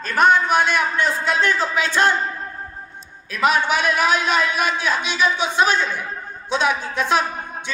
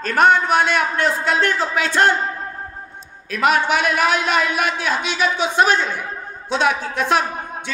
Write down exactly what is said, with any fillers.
ईमान वाले अपने उस कलमे को पहचान, ईमान वाले ला इलाहा इल्लल्लाह की हकीकत को समझ रहे। खुदा की कसम